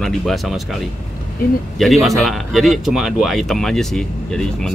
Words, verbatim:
pernah dibahas sama sekali. Ini, jadi masalah, halo. Jadi cuma dua item aja sih. Jadi cuma